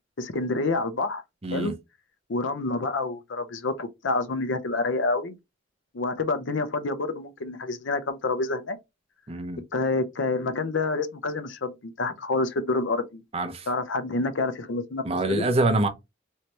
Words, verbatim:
في اسكندريه على البحر. حلو. امم ورمله بقى وترابيزات وبتاع، اظن دي هتبقى رايقه قوي. وهتبقى الدنيا فاضيه برضه، ممكن نحجز لنا كام ترابيزه هناك. امم الك- الك- المكان ده اسمه كازينو الشاطبي، تحت خالص في الدور الارضي. عارف. تعرف حد هناك يعرف يخلص لنا ما هو التذكره دي؟ للاسف انا ما